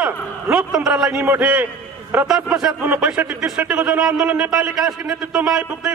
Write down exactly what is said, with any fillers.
लोकतन्त्रलाई निमोठे र दस वर्षसम्म बैसठी त्रिसठीको जनआन्दोलन नेपाली कांग्रेसको नेतृत्वमा आइपुग्दै